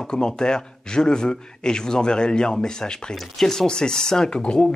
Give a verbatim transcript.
en commentaire, je le veux, et je vous enverrai le lien en message privé. Quels sont ces cinq gros